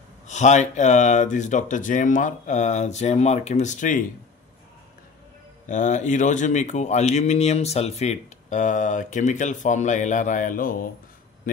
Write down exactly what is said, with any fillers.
Hi, uh, this is Doctor J M R, uh, J M R Chemistry. ఈ రోజు మీకు aluminium sulphate chemical formula ఎలా రాయాలో